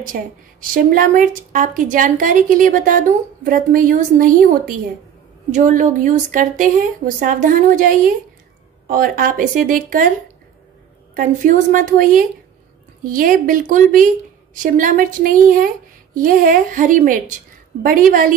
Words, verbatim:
है। शिमला मिर्च आपकी जानकारी के लिए बता दूं, व्रत में यूज नहीं होती है। जो लोग यूज करते हैं वो सावधान हो जाइए और आप इसे देखकर कंफ्यूज मत होइए। ये बिल्कुल भी शिमला मिर्च नहीं है, ये है हरी मिर्च, बड़ी वाली।